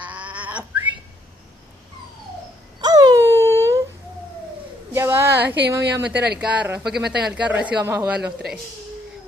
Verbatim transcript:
Oh. Ya va, es que mi mamá me iba a meter al carro. Después que metan al carro, así vamos a jugar los tres.